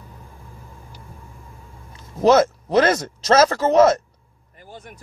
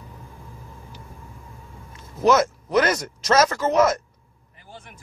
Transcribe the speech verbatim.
What? What is it? Traffic or what? It wasn't